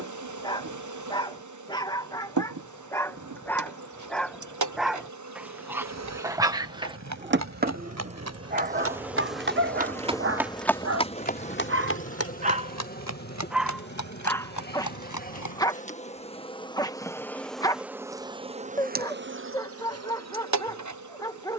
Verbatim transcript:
(no speech)